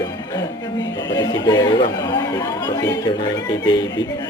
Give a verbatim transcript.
Pati si Berry Wang, ito si picture na lang kay David.